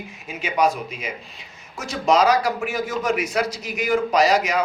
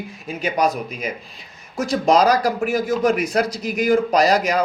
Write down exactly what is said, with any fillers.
इनके पास होती है। कुछ बारह कंपनियों के ऊपर रिसर्च की गई और पाया गया